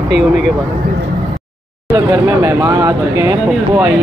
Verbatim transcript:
होने के बाद घर में मेहमान आ चुके हैं, पप्पो आई